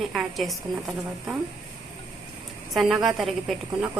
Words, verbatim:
add చేసుకున్న తర్వాత సన్నగా తరిగి పెట్టుకున్న